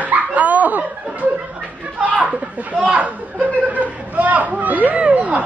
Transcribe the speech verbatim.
Oh.